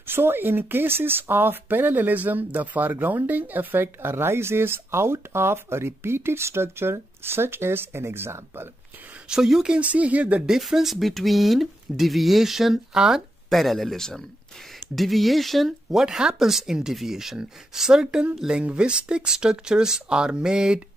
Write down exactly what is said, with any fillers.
So in cases of parallelism, the foregrounding effect arises out of a repeated structure, such as an example. So you can see here the difference between deviation and parallelism. Deviation, what happens in deviation? Certain linguistic structures are made